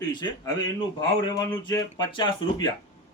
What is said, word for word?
છે. હવે એનું ભાવ રહેવાનું છે પચાસ રૂપિયા.